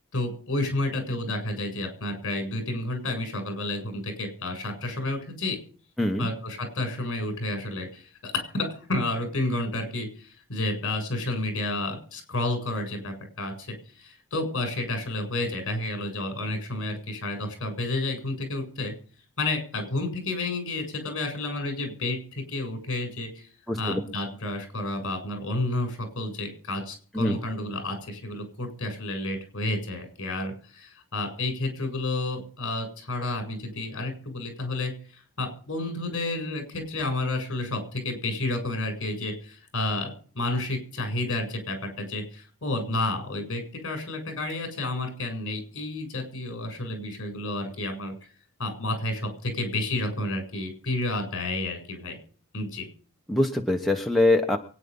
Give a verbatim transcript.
তো ওই সময়টাতেও দেখা যায় যে আপনার প্রায় দুই তিন ঘন্টা আমি সকালবেলায় ঘুম থেকে আ সাত টার সময় উঠেছি। হুম। আ তো সাত টার সময় উঠে আসলে আরো তিন ঘন্টা আরকি যে আ সোশ্যাল মিডিয়া স্ক্রল করার যে ব্যাপারটা আছে, তো আ সেটা আসলে হয়ে যায়। দেখা গেল যে অনেক সময় আরকি সাড়ে দশটা বেজে যায় ঘুম থেকে উঠতে। মানে আ ঘুম থেকেই ভেঙে গিয়েছে। তবে আসলে আমার ওই যে বেড থেকে উঠে যে আ বুঝতে পেরেছি। দাঁত ব্রাশ করা বা আপনার অন্য সকল যে কাজ হুম। কর্মকান্ডগুলো আছে সেগুলো করতে আসলে লেট হয়ে যায় আরকি। আর আ এই ক্ষেত্রগুলো আ ছাড়া আমি যদি আরেকটু বলি তাহলে আ বন্ধুদের ক্ষেত্রে আমার আসলে সবথেকে বেশি রকমের আরকি এই যে আ মানসিক চাহিদার যে ব্যাপারটা যে, "ও না ওই ব্যক্তিটার আসলে একটা গাড়ি আছে আমার কেন নেই?" এই জাতীয় আসলে বিষয়গুলো আরকি আমার আ মাথায় সবথেকে বেশি রকমের আরকি পীড়া দেয় আরকি ভাই। জি। বুঝতে পেরেছি। আসলে আপ